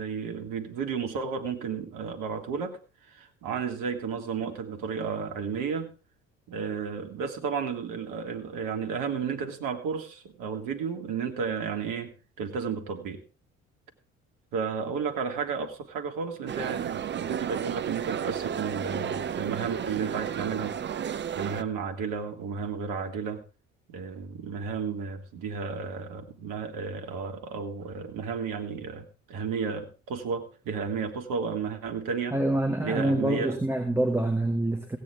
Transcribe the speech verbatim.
زي فيديو مصغر ممكن ابعته لك عن ازاي تنظم وقتك بطريقة علمية. بس طبعا يعني الاهم من ان انت تسمع الكورس او الفيديو ان انت يعني ايه تلتزم بالتطبيق. فاقول لك على حاجة ابسط حاجة خالص، انت يعني ان انت تقسم المهام اللي انت عايز تعملها مهام عاجلة ومهام غير عاجلة، مهام بتديها او مهام يعني أهمية قصوى لها أهمية قصوى، ومهام تانية ايوه انا لها انا برضه أهمية. سمعت برضه عن السكرين